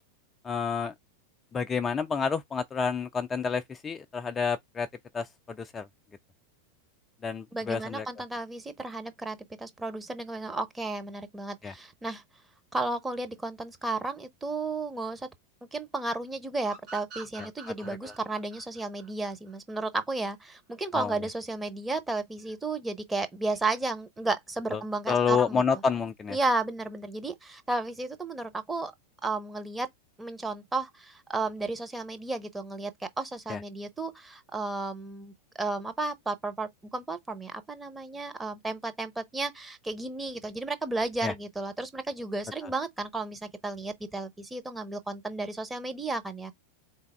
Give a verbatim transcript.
Eee, bagaimana pengaruh pengaturan konten televisi terhadap kreativitas produser gitu dan kebebasan Bagaimana mereka? konten televisi terhadap kreativitas produser dan kebebasan oke, menarik banget. Ya, Nah, kalau aku lihat di konten sekarang itu nggak usah mungkin pengaruhnya juga ya pertelevisian ya itu jadi pengaruh bagus juga. karena adanya sosial media sih, Mas, menurut aku ya. Mungkin kalau Oh nggak ada ya, sosial media, televisi itu jadi kayak biasa aja, nggak betul. seberkembang kayak Terlalu sekarang gitu. monoton mungkin ya? Iya, bener bener. Jadi televisi itu tuh menurut aku, mmm, ngelihat mencontoh, mmm, dari sosial media gitu, ngelihat kayak, oh sosial Ya, media tuh, mmm mmm, apa, platform-plat bukan platform ya, apa namanya, eee, template-template-nya kayak gini gitu. Jadi mereka belajar ya, gitu loh. Terus mereka juga sering betul. banget kan kalau misalnya kita lihat di televisi itu ngambil konten dari sosial media kan ya.